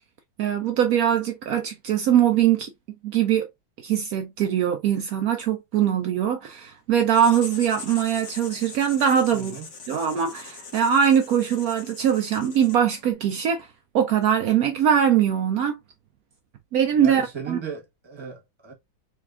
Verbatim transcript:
Eee, bu da birazcık açıkçası mobbing gibi hissettiriyor insana. Çok bunalıyor ve daha hızlı yapmaya çalışırken daha da bunalıyor ama e, aynı koşullarda çalışan bir başka kişi o kadar emek vermiyor ona. Benim Yani de senin de e,